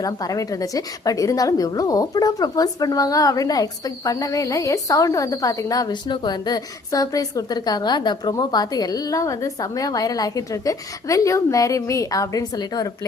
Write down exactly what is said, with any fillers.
எல்லாம் பரவிட்டு இருந்துச்சு. பட் இருந்தாலும் எவ்வளோ ஓப்பனாக ப்ரப்போஸ் பண்ணுவாங்க அப்படின்னு நான் எக்ஸ்பெக்ட் பண்ணவே இல்லை. எஸ் சவுண்ட் வந்து பார்த்தீங்கன்னா விஷ்ணுக்கு வந்து சர்ப்ரைஸ் கொடுத்துருக்காங்க. அந்த ப்ரோமோ பார்த்து எல்லாம் வந்து செம்மையாக வைரல் ஆகிட்டு இருக்கு. வில் யூ மேரி மீ அப்படின்னு சொல்லிட்டு ஒரு